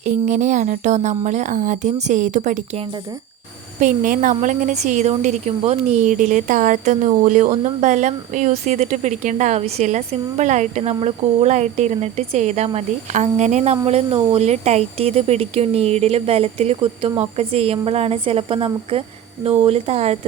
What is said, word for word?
ഇങ്ങനെയാണ് കേട്ടോ നമ്മൾ ആദ്യം ചെയ്തു പഠിക്കേണ്ടത്. പിന്നെ നമ്മളിങ്ങനെ ചെയ്തുകൊണ്ടിരിക്കുമ്പോൾ നീഡിൽ താഴത്തെ നൂല് ഒന്നും ബലം യൂസ് ചെയ്തിട്ട് പിടിക്കേണ്ട ആവശ്യമില്ല. സിമ്പിളായിട്ട് നമ്മൾ കൂളായിട്ട് ഇരുന്നിട്ട് ചെയ്താൽ മതി. അങ്ങനെ നമ്മൾ നൂല് ടൈറ്റ് ചെയ്ത് പിടിക്കും, നീഡിൽ ബലത്തിൽ കുത്തും ഒക്കെ ചെയ്യുമ്പോഴാണ് ചിലപ്പോൾ നമുക്ക് നൂല് താഴത്ത്